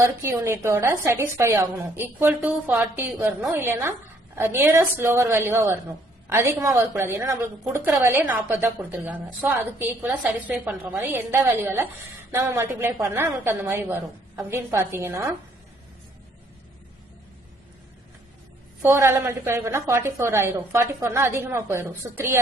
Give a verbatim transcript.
Work யூனிட்டோட satisfy ஆகணும். Equal to forty வரணும், இல்லைன்னா நியரஸ்ட் லோவர் வேல்யூவா வரணும். அதிகமா வரக்கூடாது. ஏன்னா நம்மளுக்கு கொடுக்கற வேலையை நாற்பது தான் கொடுத்திருக்காங்க. சோ அதுக்கு ஈக்குவலா சாட்டிஸ்ஃபை பண்ற மாதிரி எந்த வேல்யூவால நம்ம மல்டிப்ளை பண்ணா நமக்கு அந்த மாதிரி வரும் அப்படின்னு பாத்தீங்கன்னா ஃபோர் ஆல மல்டிப்ளை பண்ணா ஃபார்ட்டி ஃபோர் ஆயிரும். ஃபார்ட்டி ஃபோர்னா அதிகமா போயிடும். So three